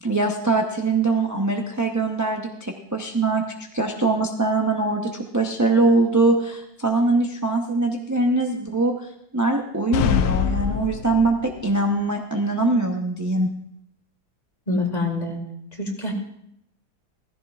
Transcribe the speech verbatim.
Yaz tatilinde onu Amerika'ya gönderdik tek başına. Küçük yaşta olmasına rağmen orada çok başarılı oldu falan. Hani şu an sizin dedikleriniz bunlarla uymuyor. Yani o yüzden ben pek inanma, inanamıyorum diyeyim. Hanımefendi, çocukken